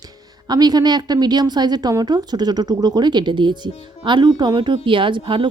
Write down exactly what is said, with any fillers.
আমি এখানে একটা মিডিয়াম সাইজের টমেটো ছোট ছোট টুকরো করে কেটে দিয়েছি। আলু, টমেটো, পেঁয়াজ ভালো